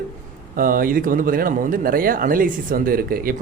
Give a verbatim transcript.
இதுக்கு வந்து பார்த்திங்கன்னா நம்ம வந்து நிறைய அனலைசிஸ் வந்து இருக்குது.